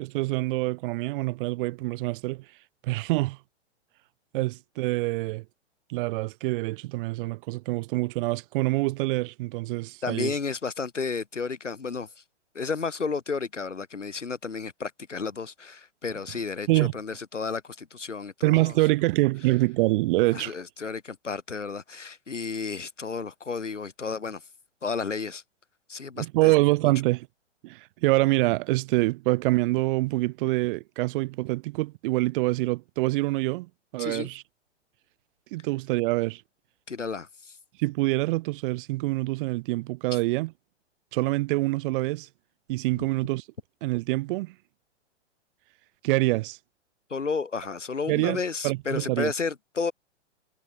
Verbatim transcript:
Estoy estudiando economía, bueno, apenas voy primer semestre, pero este, la verdad es que derecho también es una cosa que me gusta mucho, nada más que como no me gusta leer, entonces ahí, También es bastante teórica. Bueno, esa es más solo teórica, ¿verdad? Que medicina también es práctica, es las dos. Pero sí, derecho, sí, aprenderse toda la constitución y es todos más los... teórica que práctica el Es, derecho. es teórica en parte, ¿verdad? Y todos los códigos y todas, bueno, todas las leyes. Sí, es, bas- es Oh, es mucho. bastante. Y ahora mira, este, pa- cambiando un poquito de caso hipotético, igual y te voy a decir, o- te voy a decir uno yo, a Sí, ver, sí, si te gustaría ver. tírala. Si pudieras retroceder cinco minutos en el tiempo cada día, solamente una sola vez, y cinco minutos en el tiempo, ¿qué harías? Solo, ajá, solo ¿Qué una harías? vez, ¿Para qué pero se puede usarías? hacer todo.